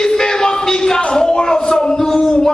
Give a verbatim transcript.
If me must be a whole of some new